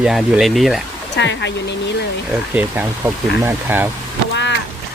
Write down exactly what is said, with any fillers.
ยาอยู่ในนี้แหละใช่ค่ะอยู่ในนี้เลยโอเคครับขอบคุณมากครับเพราะว่า